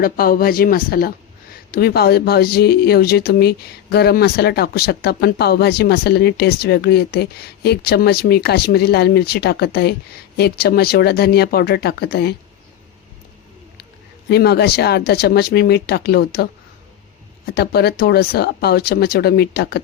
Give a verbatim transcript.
पावभाजी मसाला, तुम्ही पावभाजीऐवजी तुम्ही गरम मसाला टाकू शकता, पण पावभाजी मसाल्याने टेस्ट वेगळी येते। एक चम्मच मी काश्मीरी लाल मिरची टाकत आहे, एक चम्मच एवढा धनिया पावडर टाकत आहे आणि मगाशी अर्धा चम्मच मी मीठ टाकलं होतं। आता परत थोडंसं पाव चम्मच एवढं मीठ टाकत